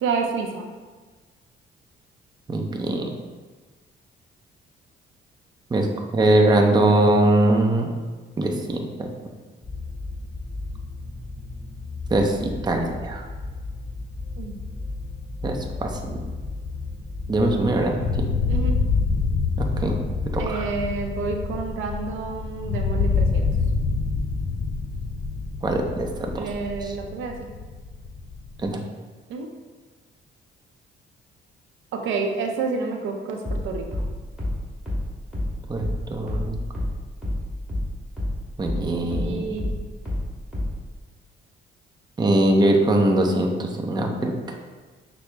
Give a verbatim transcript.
Ciudad de Suiza. Muy bien. Me escoge random de cien. Es Italia. Es fácil. Ya me sumé, ¿verdad? Sí. Uh-huh. Ok, me toca. Eh, voy con random, démosle trescientos. ¿Cuál es de estas dos? Eh, la primera, sí. ¿Esta? Uh-huh. Ok, esta, si no me equivoco, es Puerto Rico. Puerto Rico. Muy bien. Y... Eh, yo voy con doscientos en África.